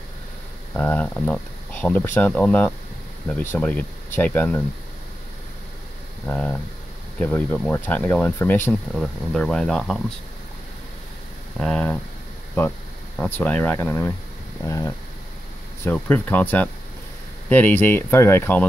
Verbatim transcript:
Uh, I'm not one hundred percent on that. Maybe somebody could chime in and uh, give a wee bit more technical information on why that happens. Uh, but that's what I reckon anyway. Uh, so proof of concept, dead easy, very very common.